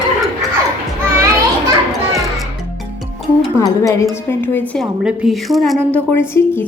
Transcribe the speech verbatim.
খুব ভালো অ্যারেঞ্জমেন্ট হয়েছে, আমরা ভীষণ আনন্দ করেছি।